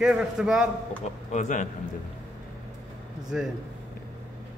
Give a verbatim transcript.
كيف الاختبار؟ زين الحمد لله. زين.